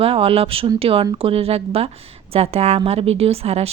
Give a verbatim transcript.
all অপশনটি on করে রাখবা যাতে আমার ভিডিও ছাড়ার